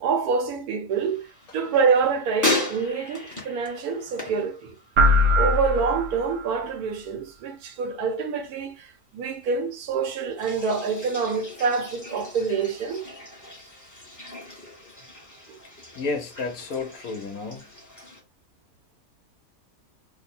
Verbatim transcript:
or forcing people to prioritize immediate financial security over long term contributions, which could ultimately weaken social and uh, economic fabric of the nation. Yes, that's so true, you know.